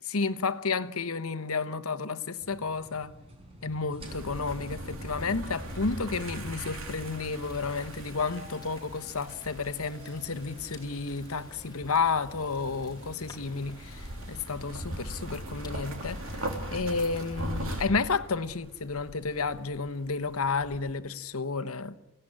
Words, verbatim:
Sì, infatti anche io in India ho notato la stessa cosa, è molto economica effettivamente, appunto che mi, mi sorprendevo veramente di quanto poco costasse per esempio un servizio di taxi privato o cose simili, è stato super super conveniente. E, mm, hai mai fatto amicizie durante i tuoi viaggi con dei locali, delle persone?